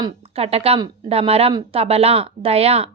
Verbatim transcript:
కటకం, డమరం, తబలా, దయ,